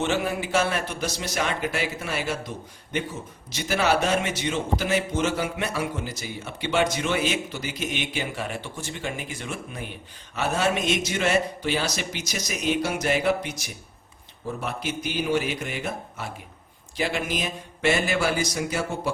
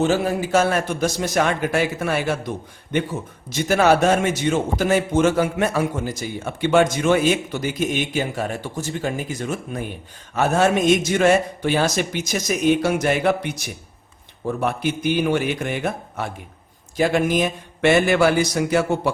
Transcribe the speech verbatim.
पूरक अंक निकालना है तो दस में से आठ घटाए कितना आएगा, दो। देखो जितना आधार में जीरो उतना ही पूरक अंक में अंक होने चाहिए। अब की बार जीरो है एक, तो देखिए एक ही अंक आ रहा है, तो कुछ भी करने की जरूरत नहीं है। आधार में एक जीरो है तो यहां से पीछे से एक अंक जाएगा पीछे और बाकी तीन और एक रहेगा आगे। क्या करनी है, पहले वाली संख्या को